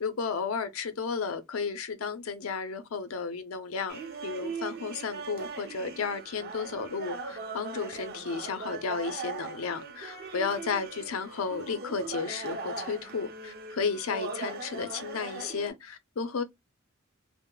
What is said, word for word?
如果偶尔吃多了，可以适当增加日后的运动量，比如饭后散步或者第二天多走路，帮助身体消耗掉一些能量。不要在聚餐后立刻节食或催吐，可以下一餐吃的清淡一些，多喝